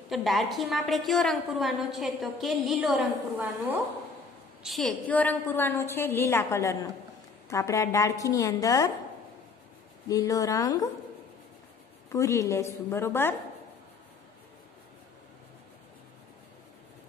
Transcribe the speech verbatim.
તો ડાર્કીમાં આપણે કયો રંગ પૂરવાનો છે? તો કે લીલો રંગ પૂરવાનો છે. કયો રંગ પૂરવાનો છે? લીલા કલરનો. તો આપણે આ ડાળખીની અંદર લીલો રંગ પૂરી લેશું. બરોબર.